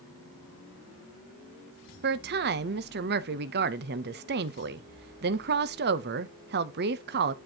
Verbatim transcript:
For a time, Mister Murphy regarded him disdainfully, then crossed over, held brief colloquy